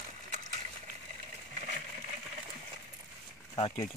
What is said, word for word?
Tá aqui, aqui.